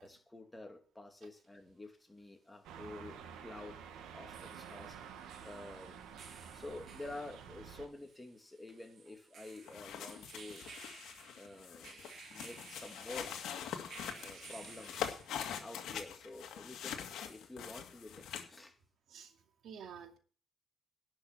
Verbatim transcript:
A scooter passes and gifts me a whole cloud of extras. Uh, so there are uh, so many things. Even if I uh, want to uh, make some more uh, problems out here, so you can, if you want, you can. Yeah,